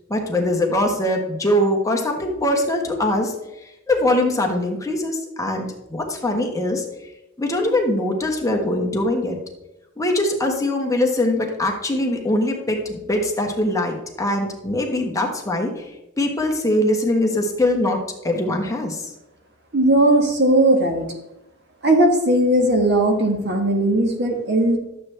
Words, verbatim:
But when there's a gossip, joke, or something personal to us, the volume suddenly increases. And what's funny is, we don't even notice we are going doing it. We just assume we listen, but actually we only picked bits that we liked. And maybe that's why people say listening is a skill not everyone has. You're so right. I have seen this a lot in families where el-